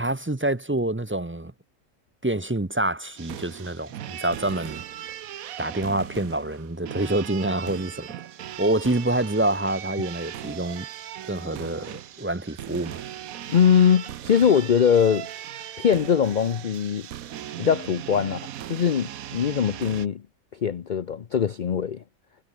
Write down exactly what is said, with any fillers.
他是在做那种电信诈欺，就是那种你知道专门打电话骗老人的退休金啊，或者什么的。我我其实不太知道他他原来有提供任何的软体服务吗？嗯，其实我觉得骗这种东西比较主观啦，就是你怎么定义骗这个东这个行为？